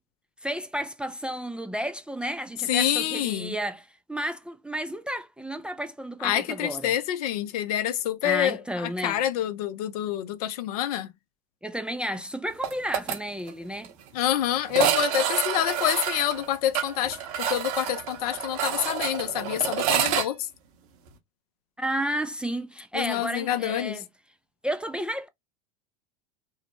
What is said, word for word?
Fez participação no Deadpool, né? A gente até achou que ele Sim! ia. Mas, mas não tá. Ele não tá participando do Ai, quarteto que agora. tristeza, gente. Ele era Ah, super então, a né? cara do, do, do, do, do Tocha Humana. Eu também acho. Super combinava, né? Ele, né? Aham, eu vou até pesquisar depois quem é o do Quarteto Fantástico, porque o do Quarteto Fantástico eu não tava sabendo, eu sabia só do Thunderbolts, Ah, sim. dos É, Novos agora. é, Vingadores. eu tô bem